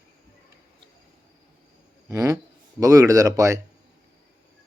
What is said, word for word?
बघू इकडे जरा पाय.